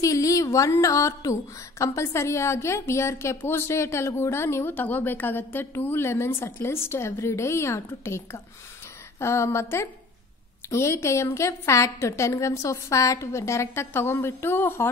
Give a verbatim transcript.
ಇಲ್ಲಿ one R two ಕಂಪಲ್ಸರಿಯಾಗಿ we are K post date ಅಲ್ಲಿ ಕೂಡ ನೀವು ತಗೋಬೇಕಾಗತ್ತೆ. Two lemons at least every day you have to take. ಮತ್ತೆ eight A ಎಮ್ಗೆ fat ten grams of fat direct ಆಗಿ ತಗೊಂಡ್ಬಿಟ್ಟು hot